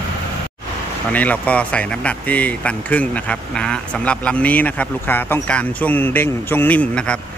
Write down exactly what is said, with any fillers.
ตอนนี้เราก็ใส่น้ำหนักที่ตันครึ่งนะครับนะฮะสำหรับลำนี้นะครับลูกค้าต้องการช่วงเด้งช่วงนิ่มนะครับ